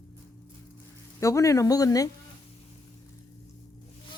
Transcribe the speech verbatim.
요번에는 먹었네?